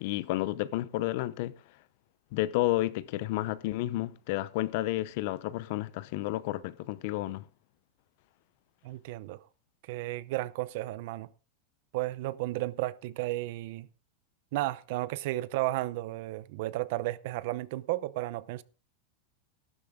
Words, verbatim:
Y cuando tú te pones por delante de todo y te quieres más a ti mismo, te das cuenta de si la otra persona está haciendo lo correcto contigo o no. Entiendo. Qué gran consejo, hermano. Pues lo pondré en práctica y nada, tengo que seguir trabajando. eh, Voy a tratar de despejar la mente un poco para no pensar